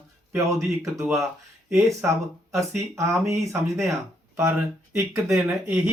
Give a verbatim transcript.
ਪਿਓ ਦੀ ਇੱਕ ਦੁਆ, ਇਹ ਸਭ ਅਸੀਂ ਆਮ ਹੀ ਸਮਝਦੇ ਹਾਂ। ਪਰ ਇੱਕ ਦਿਨ ਇਹੀ